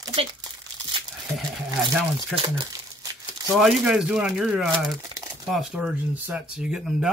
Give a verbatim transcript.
Okay. That one's tricking her. So how are you guys doing on your uh, cloth storage and sets? Are you getting them done?